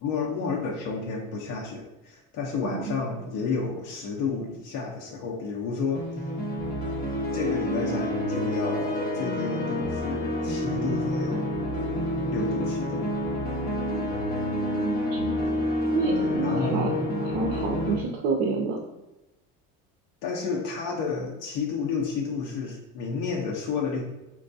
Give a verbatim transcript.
墨尔墨尔本冬天不下雪，但是晚上也有十度以下的时候，比如说这个礼拜三就要最低温度是七度左右，六度七度。对，然后还好，不是特别冷。但是它的七度六七度是明面的说了六。